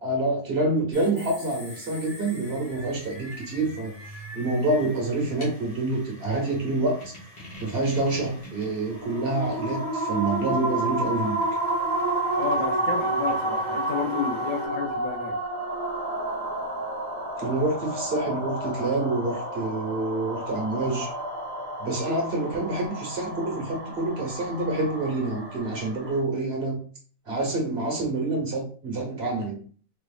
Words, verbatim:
آه لا، تلاقي تلاقي محافظة على نفسها جدا، برضه ما فيهاش تقدير كتير، فالموضوع بيبقى ظريف هناك، والدنيا بتبقى هادية طول الوقت، ما فيهاش دوشة، آه، كلها عائلات، فالموضوع بيبقى ظريف قوي هناك. اه، ده عشان كده بحبها بصراحه. انت برضو ايه اكتر حاجه بتحبها هناك؟ أنا رحت في الساحل، رحت تلال، ورحت آه، رحت أمواج. بس أنا أكتر مكان بحبه في الساحل كله، في الخط كله بتاع الساحل ده، بحب مارينا، يمكن عشان برضه إيه، أنا عاصر معاصر مارينا من ساعة من ساعة ما اتعملت.